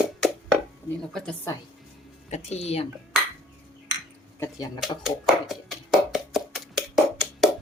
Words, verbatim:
นี่เราก็จะใส่กระเทียมกระเทียมแล้วก็โขลกกระเทียม